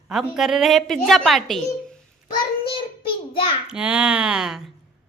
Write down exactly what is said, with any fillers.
हम कर रहे हैं पिज्जा पार्टी, पनीर पिज्जा। हाँ